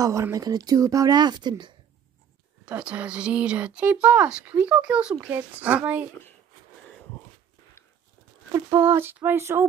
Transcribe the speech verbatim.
Oh, what am I going to do about Afton? Hey, boss, can we go kill some kids tonight? But, boss, it's my soap